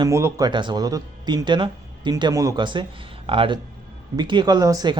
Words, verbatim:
মূলক কয়টা আছে বলো তো? তিনটে না? তিনটা মূলক আছে। আর বিক্রিয়া করলে হচ্ছে এখানে